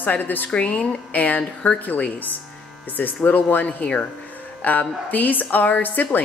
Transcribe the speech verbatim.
side of the screen, and Hercules is this little one here. Um, these are siblings.